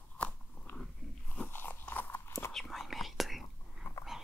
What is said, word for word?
Franchement, il mériterait.